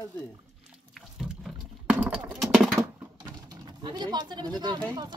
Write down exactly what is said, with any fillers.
Geldi. Abi de parçaları bir de